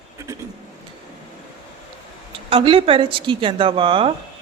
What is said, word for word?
ਅਗਲੇ ਪੈਰੇ 'ਚ ਕੀ ਕਹਿੰਦਾ ਵਾ,